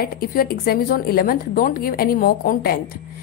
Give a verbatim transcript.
If your exam is on eleventh, don't give any mock on tenth.